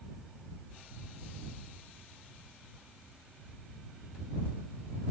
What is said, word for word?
(no speech)